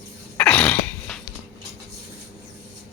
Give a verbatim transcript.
(no speech)